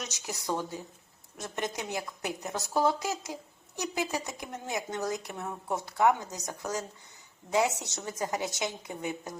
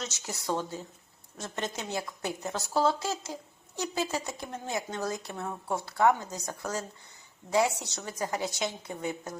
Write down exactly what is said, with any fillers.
ложечки соди, вже перед тим, як пити, розколотити і пити такими, ну, як невеликими ковтками, десь за хвилин десять, щоб ви це гаряченьке випили.